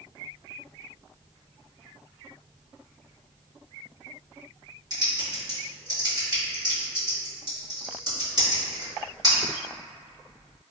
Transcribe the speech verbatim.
(no speech)